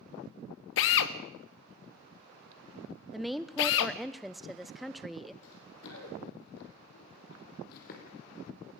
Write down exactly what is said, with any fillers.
The main port or entrance to this country